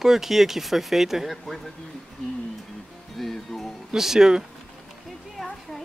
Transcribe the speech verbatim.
Porquia que foi feita? É coisa de, de, de, de do... do seu.